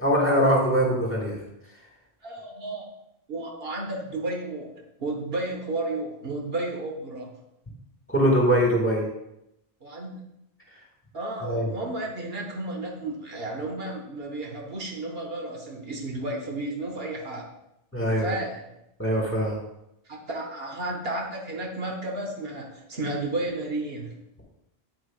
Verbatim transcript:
اول حاجه اروح دبي برج خليفه. اه اه. و- وعندك دبي مول، ودبي اكواريوم، ودبي اوبرا. كله دبي دبي. وعندك اه اه. ما هم يا ابني هناك، هم هناك م- يعني هم ما بيحبوش ان هم يغيروا اسم اسم دبي، فبيسموه في اي حاجه. انت ايوه فاهم؟ ايوه فاهم. حتى ها انت عندك هناك مركبه اسمها اسمها دبي مارينا.